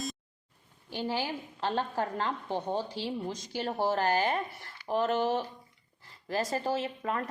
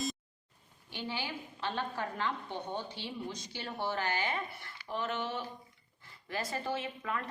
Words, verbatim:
इन्हें अलग करना बहुत ही मुश्किल हो रहा है। और वैसे तो ये प्लांट